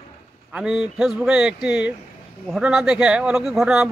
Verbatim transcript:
আমি ফেসবুকে একটি ঘটনা দেখে অলৌকিক ঘটনা